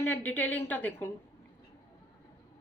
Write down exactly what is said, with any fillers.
ডিটেইলিংটা দেখুন।